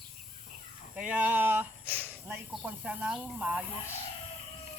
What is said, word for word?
Kaya naikukon siya ng maayos.